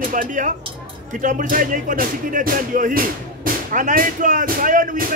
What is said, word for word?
Bandia, kitambulisho yenye iko na signature ndio hii. Anaitwa Zion